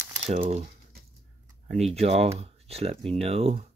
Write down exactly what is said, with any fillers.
So any jaw, just let me know.